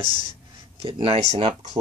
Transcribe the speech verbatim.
Get nice and up close.